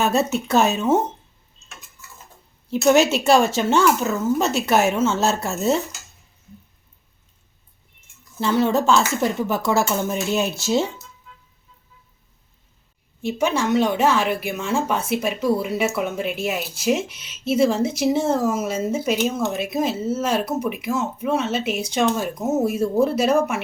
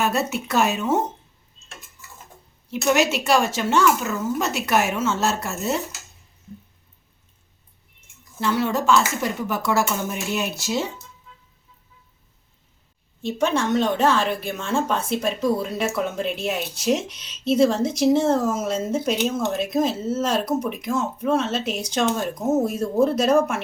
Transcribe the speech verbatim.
ஆக திக்காயிரும். இப்போவே திக்காக வச்சோம்னா அப்புறம் ரொம்ப திக்காயிரும், நல்லா இருக்காது. நம்மளோட பாசிப்பருப்பு பக்கோடா குழம்பு ரெடி ஆயிடுச்சு. இப்போ நம்மளோட ஆரோக்கியமான பாசிப்பருப்பு உருண்டை குழம்பு ரெடி ஆயிடுச்சு. இது வந்து சின்னவங்கலேருந்து பெரியவங்க வரைக்கும் எல்லாருக்கும் பிடிக்கும். அவ்வளோ நல்லா டேஸ்ட்டாகவும் இருக்கும். இது ஒரு தடவை பண்ணி